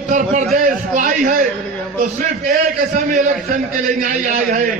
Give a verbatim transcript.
उत्तर प्रदेश को आई है तो सिर्फ एक असम इलेक्शन के लिए नहीं आई है,